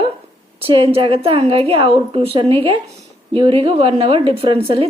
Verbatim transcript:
Change ಆಗುತ್ತೆ. ಹಂಗಾಗಿ ಅವ್ರ ಟ್ಯೂಷನ್ನಿಗೆ ಇವರಿಗೂ ಒನ್ ಅವರ್ ಡಿಫ್ರೆನ್ಸಲ್ಲಿ